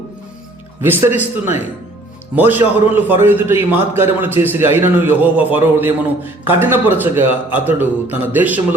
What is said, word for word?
విస్తరిస్తున్నాయి. మోషే అహరోనులు ఫరో ఎదుట ఈ మహత్కార్యములు చేసిరి, అయినను యెహోవా ఫరో హృదయమును కఠినపరచగా అతడు తన దేశములో